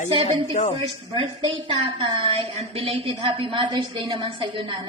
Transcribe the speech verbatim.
seventy-first birthday, tatay, and belated happy Mother's Day naman sa iyo, nanay.